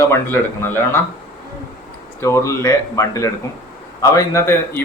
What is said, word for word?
ബണ്ടിൽ എടുക്കണം അല്ലേ? സ്റ്റോറിലെ ബണ്ടിൽ എടുക്കും. അപ്പോൾ ഇന്നത്തെ ഈ